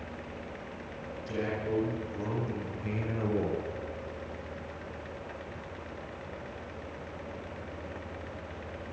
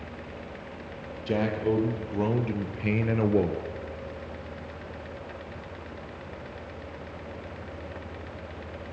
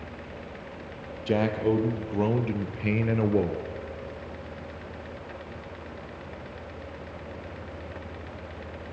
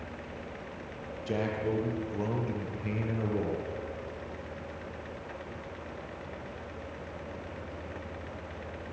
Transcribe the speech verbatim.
Jack Odin groaned in pain and awoke.